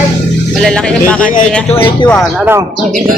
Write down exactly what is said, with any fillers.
Malalaki yung baka niya. eighty-two eighty-one, ano?